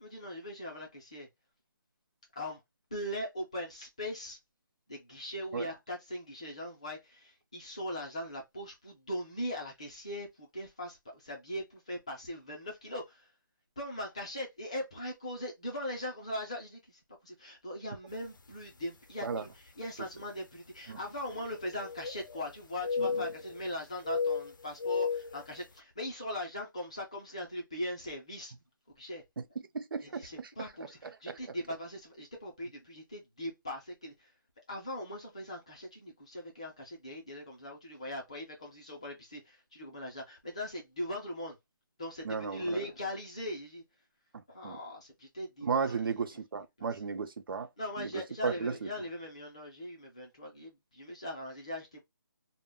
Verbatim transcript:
Je dis non, je vais chez la caissière. En plein open space, des guichets où ouais. il y a quatre cinq guichets, les gens voient, ils sortent l'argent de la poche pour donner à la caissière pour qu'elle fasse sa bière pour faire passer vingt-neuf kilos. Pas en cachette et elle prend cause devant les gens comme ça. L'argent, je dis que c'est pas possible. Donc il y a même plus d'impunité. Il y a, voilà. il y a un sentiment d'impunité. Avant au moins on le faisait en cachette quoi. Tu vois, tu vas faire en cachette, mets l'argent dans ton passeport en cachette. Mais ils sortent l'argent comme ça, comme s'ils étaient en train de payer un service au guichet. Je dis c'est pas possible. J'étais dépassé. J'étais pas au pays depuis. J'étais dépassé. Mais avant au moins on faisait ça en cachette. Tu négociais avec un en cachette derrière, derrière comme ça où tu le voyais après il fait comme s'ils sont pas l'épicer. Tu lui commandes l'argent. Maintenant c'est devant tout le monde. Donc c'est devenu non, légalisé. Je dis, oh, moi je négocie pas. Moi je négocie pas. Non, moi j'ai enlevé mes millions. J'ai eu mes vingt-trois. Je me suis arrangé. J'ai acheté